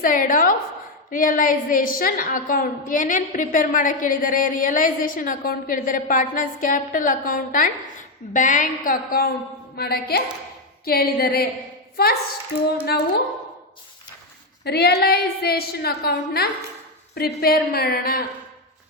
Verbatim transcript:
Side of realisation account. ಏನೇನು prepare ಮಾಡಕ್ಕೆ ಹೇಳಿದ್ದಾರೆ? ರಿಯಲೈಸೇಷನ್ ಅಕೌಂಟ್ ಕೇಳಿದ್ದಾರೆ, partners capital account and bank account ಮಾಡೋಕ್ಕೆ ಕೇಳಿದ್ದಾರೆ. ಫಸ್ಟು ನಾವು ರಿಯಲೈಸೇಷನ್ ಅಕೌಂಟ್ನ ಪ್ರಿಪೇರ್ ಮಾಡೋಣ.